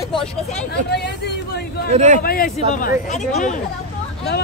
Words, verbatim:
Başkası. Ama yedi boy. Baba yesi baba.